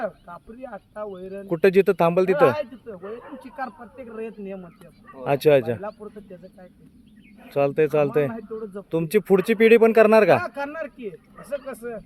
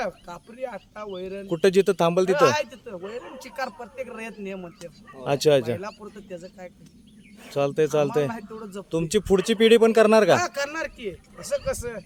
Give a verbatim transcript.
कापरी आता वैरण कुठं जिथं थांबल तिथं वैरण चिकार प्रत्येक रेत नियम होते. अच्छा अच्छा त्याचं काय चालतंय चालतंय. तुमची पुढची पिढी पण करणार का? करणार की. असं कसं